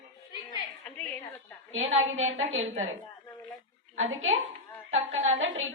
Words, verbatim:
ಏನಾಗಿದೆ ಅಂತ ಕೇಳ್ತಾರೆ, ಅದಕ್ಕೆ ತಕ್ಕನಾದ ಟ್ರೀಟ್ಮೆಂಟ್